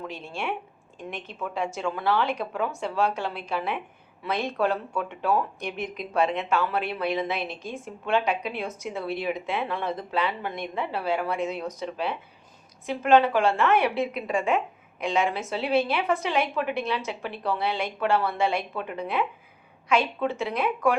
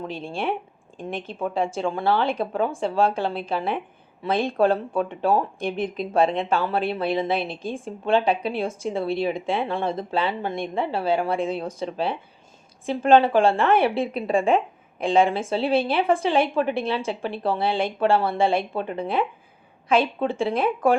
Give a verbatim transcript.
முடியலைங்க. இன்றைக்கி போட்டாச்சு. ரொம்ப நாளைக்கு அப்புறம் செவ்வாய்க்கிழமைக்கான மயில் கோலம் போட்டுட்டோம். எப்படி இருக்குன்னு பாருங்கள். தாமரையும் மயிலும் தான் இன்றைக்கி. சிம்பிளாக டக்குன்னு யோசித்து இந்த வீடியோ எடுத்தேன். நான் நான் எதுவும் பிளான் பண்ணியிருந்தேன், நான் வேறு மாதிரி எதுவும் யோசிச்சிருப்பேன். சிம்பிளான கோலம் தான். எப்படி இருக்குன்றத எல்லாருமே சொல்லி வைங்க. ஃபஸ்ட்டு லைக் போட்டுட்டிங்களான்னு செக் பண்ணிக்கோங்க. லைக் போடாமல் வந்தால் லைக் போட்டுவிடுங்க, ஹைப் கொடுத்துருங்க. கோலம்